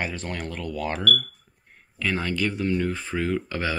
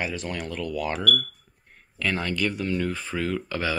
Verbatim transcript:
There's only a little water, and I give them new fruit about